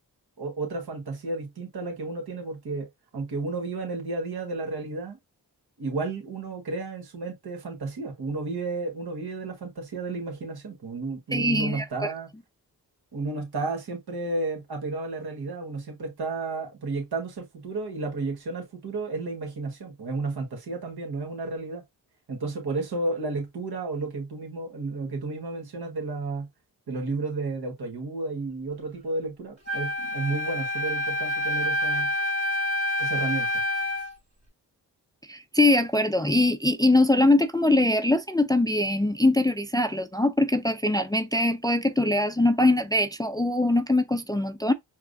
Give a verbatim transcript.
o- otra fantasía distinta a la que uno tiene, porque aunque uno viva en el día a día de la realidad, igual uno crea en su mente fantasías. Uno vive, uno vive de la fantasía de la imaginación. Pues. Uno, uno Sí, no de está, acuerdo. uno no está siempre apegado a la realidad, uno siempre está proyectándose al futuro y la proyección al futuro es la imaginación, pues es una fantasía también, no es una realidad. Entonces, por eso la lectura o lo que tú mismo, lo que tú misma mencionas de la, de los libros de, de autoayuda y otro tipo de lectura es, es muy buena, súper importante tener esa, esa herramienta. Sí, de acuerdo. Y, y, y no solamente como leerlos, sino también interiorizarlos, ¿no? Porque pues finalmente puede que tú leas una página, de hecho hubo uno que me costó un montón,